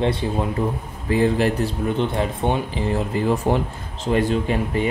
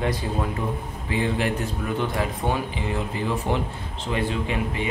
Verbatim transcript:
Guys, you want to pair guys this Bluetooth headphone in your Vivo phone, so as you can pair